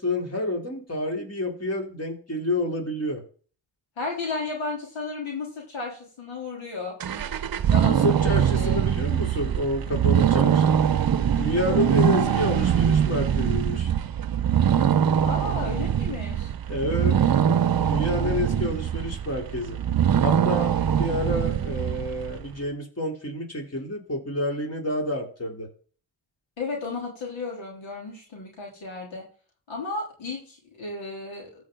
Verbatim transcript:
attığın her adım tarihi bir yapıya denk geliyor olabiliyor. Her gelen yabancı sanırım bir Mısır çarşısına uğruyor. Mısır çarşısını biliyor musun? O kapalı çarşı. Dünyanın en eski alışveriş merkeziymiş. Aa, öyle miymiş? Evet. Dünyanın en eski alışveriş merkezi. Hatta bir ara e, bir James Bond filmi çekildi. Popülerliğini daha da arttırdı. Evet, onu hatırlıyorum. Görmüştüm birkaç yerde. Ama ilk e,